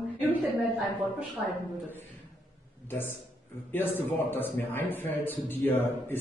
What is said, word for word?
Wie du mich denn mit einem Wort beschreiben würdest? Das erste Wort, das mir einfällt zu dir, ist